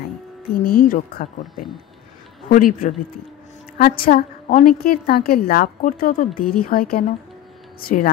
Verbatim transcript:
নাই, তিনিই রক্ষা করবেন। হরি প্রভৃতি। আচ্ছা, অনেকের তাঁকে লাভ করতে অত দেরি হয় কেন? শ্রীরাম